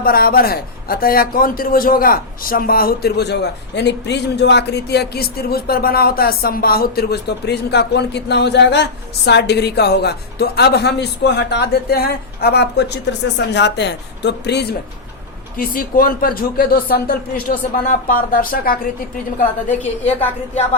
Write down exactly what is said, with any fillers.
बराबर है, अतः यह कौन त्रिभुज होगा? समबाहु त्रिभुज होगा। यानी प्रिज्म जो आकृति है किस त्रिभुज पर बना होता है? समबाहु त्रिभुज। तो प्रिज्म का कोण कितना हो जाएगा? साठ डिग्री का होगा। तो अब हम इसको हटा देते हैं, अब आपको चित्र से समझाते हैं। तो प्रिज्म किसी कोण पर झुके दो समतल पृष्ठों से बना पारदर्शक आकृति प्रिज्म कहलाता है। देखिए एक आकृति आप